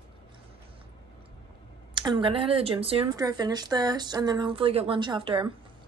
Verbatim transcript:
I'm gonna head to the gym soon after I finish this, and then hopefully get lunch after.